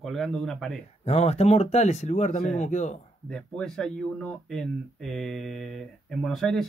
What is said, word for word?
colgando de una pared. No, está mortal ese lugar también, sí. Como quedó. Después hay uno en, eh, en Buenos Aires,